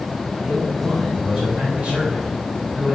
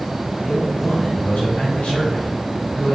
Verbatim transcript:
Those are kind of sure.